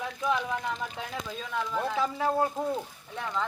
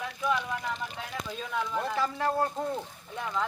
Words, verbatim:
તો હલવાના અમાર ત્રણે ભાઈઓ ના હલવાના હું તમને ઓળખું એટલે